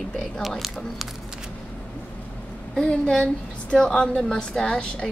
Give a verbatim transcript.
big. I like them. And then still on the mustache, I